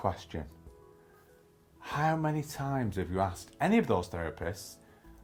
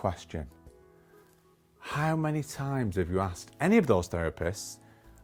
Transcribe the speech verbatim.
question. How many times have you asked any of those therapists,